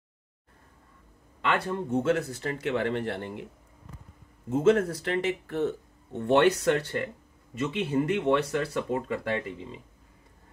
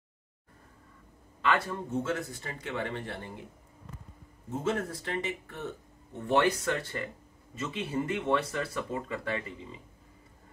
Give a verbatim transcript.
आज हम Google assistant के बारे में जानेंगे। गूगल असिस्टेंट एक वॉइस सर्च है जो कि हिंदी वॉइस सर्च सपोर्ट करता है टीवी में।